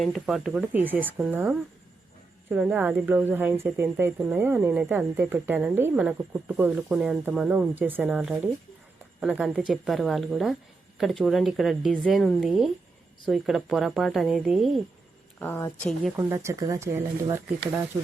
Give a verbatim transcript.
Front part కూడా తీసేసుకుందాం. చూడండి ఆది బ్లౌజ్ హ్యాండ్స్ అయితే ఎంత అవుతున్నాయో నేనైతే అంతే పెట్టానండి. మనకు కుట్టు కొదులుకునే అంత మనం ఉంచేసాను ఆల్రెడీ, మనకు అంతే చెప్పారు వాళ్ళు కూడా. ఇక్కడ చూడండి ఇక్కడ డిజైన్ ఉంది. సో ఇక్కడ పొరపాటు అనేది చెయ్యకుండా చక్కగా చేయాలండి వర్క్. ఇక్కడ